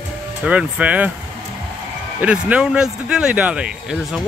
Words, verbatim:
The Ren Fair. It is known as the Dilly Dally. It is a